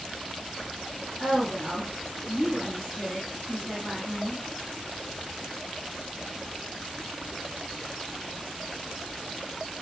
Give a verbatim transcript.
Oh, well, you understood it, he said laughingly.